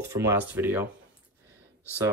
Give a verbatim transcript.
from last video. So